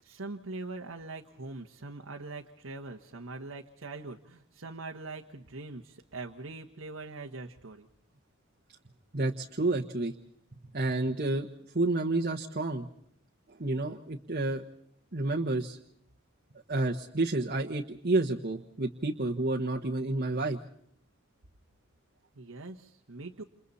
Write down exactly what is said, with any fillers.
Some flavor are like home, some are like travel, some are like childhood, some are like dreams. Every flavor has a story. That's true, actually. And uh, food memories are strong. You know, it uh, remembers uh, dishes I ate years ago with people who are not even in my life. Yes, me too.